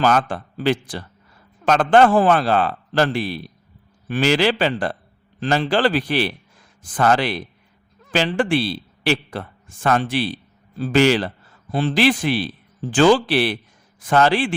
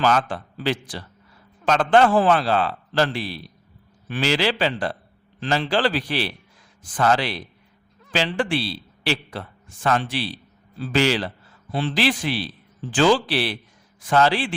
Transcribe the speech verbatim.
ਮਾਤ ਵਿੱਚ ਪੜ੍ਹਦਾ ਹੋਵਾਂਗਾ ਡੰਡੀ। ਮੇਰੇ ਪਿੰਡ ਨੰਗਲ ਵਿਖੇ ਸਾਰੇ ਪਿੰਡ ਦੀ ਇੱਕ ਸਾਂਝੀ ਬੇਲ ਹੁੰਦੀ ਸੀ ਜੋ ਕਿ ਸਾਰੀ ਦੀ